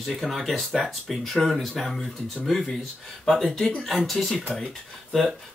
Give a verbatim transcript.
And I guess that's been true and has now moved into movies, but they didn't anticipate that